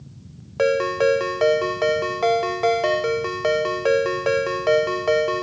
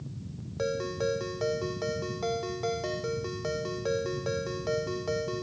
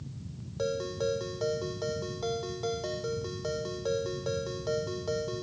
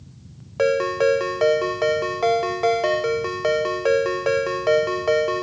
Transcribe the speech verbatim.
(no speech)